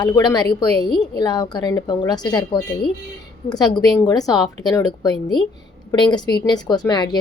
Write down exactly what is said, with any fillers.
పాలు కూడా మరిగిపోయాయి. ఇలా ఒక రెండు పొంగులు వస్తే సరిపోతాయి. ఇంకా సగ్గుబియ్యం కూడా సాఫ్ట్గానే ఉడికిపోయింది. ఇప్పుడు ఇంకా స్వీట్నెస్ కోసం యాడ్